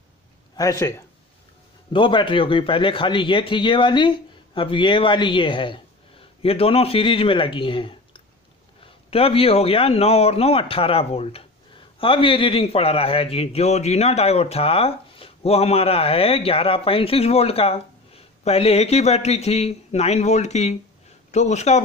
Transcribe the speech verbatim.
ऐसे दो बैटरी हो गई, पहले खाली ये थी ये वाली, अब ये वाली ये है, ये दोनों सीरीज में लगी हैं। तो अब ये हो गया नौ और नौ अट्ठारह वोल्ट। अब ये रीडिंग पड़ रहा है जी, जो जीना डायोड था वो हमारा है ग्यारह पॉइंट छह वोल्ट का। पहले एक ही बैटरी थी नौ वोल्ट की, तो उसका